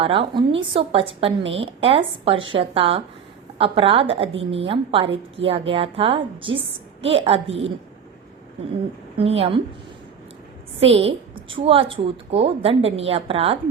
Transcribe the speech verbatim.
द्वारा उन्नीस सौ पचपन में अस्पृश्यता अपराध अधिनियम पारित किया गया था, जिसके अधिनियम से छुआछूत को दंडनीय अपराध